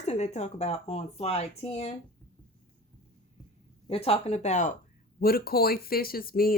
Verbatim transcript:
thing they talk about on slide ten, they're talking about what do koi fishes mean